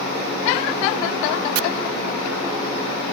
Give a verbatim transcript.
(no speech)